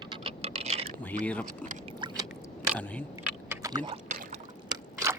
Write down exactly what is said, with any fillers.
Mahirap anuhin. Yan.